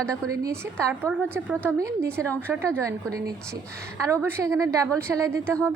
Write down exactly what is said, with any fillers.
আলাদা করে নিয়েছি। তারপর হচ্ছে প্রথমে নিচের অংশটা জয়েন করে নিচ্ছি। আর অবশ্যই এখানে ডাবল সেলাই দিতে হবে।